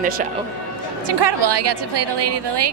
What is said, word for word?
the show. It's incredible. I got to play the Lady of the Lake.